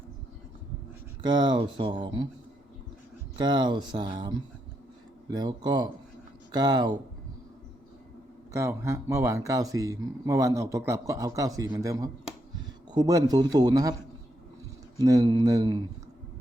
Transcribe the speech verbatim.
เก้าสองเก้าสามแล้วก็เก้าเก้าห้าเมื่อวานเก้าสี่เมื่อวานออกตัวกลับก็เอาเก้าสี่เหมือนเดิมครับคู่เบิ้ลศูนย์ศูนย์นะครับหนึ่งหนึ่ง